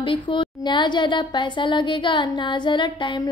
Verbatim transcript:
भी को ना ज़्यादा पैसा लगेगा ना ज़्यादा टाइम